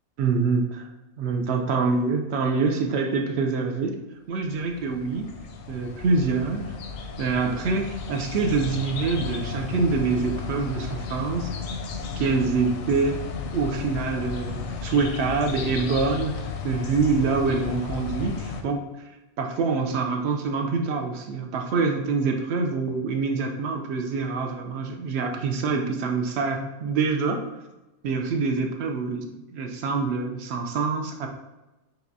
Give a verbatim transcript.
Mmh mh. En même temps, tant mieux, tant mieux si tu as été préservé. Moi, je dirais que oui, heu, plusieurs. Heu, après, est-ce que je dirais de chacune de mes épreuves de souffrance qu'elles étaient au final, heu, souhaitables et bonnes vu là où elles m'ont conduit? Bon, parfois on s'en rend compte seulement plus tard aussi, hein. Parfois, il y a certaines épreuves où immédiatement on peut se dire: «Ah vraiment, j'ai j'ai appris ça et puis ça me sert déjà». Mais il y a aussi des épreuves où elles semblent sans sens